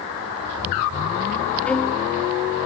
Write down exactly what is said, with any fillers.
Eh